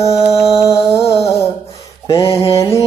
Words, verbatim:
पहली